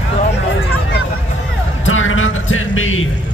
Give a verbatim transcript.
Talking about the ten B.